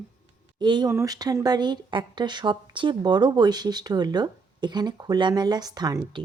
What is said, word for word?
এই অনুষ্ঠান বাড়ির একটা সবচেয়ে বড় বৈশিষ্ট্য হলো এখানে খোলামেলা স্থানটি।